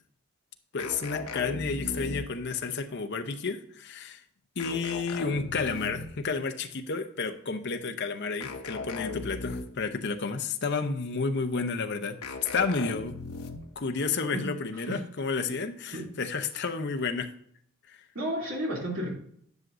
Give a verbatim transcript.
pues una carne ahí extraña con una salsa como barbecue y un calamar, un calamar chiquito, pero completo de calamar ahí, que lo ponen en tu plato para que te lo comas. Estaba muy, muy bueno, la verdad. Estaba medio curioso verlo primero, cómo lo hacían, pero estaba muy bueno. No, se ve bastante rico.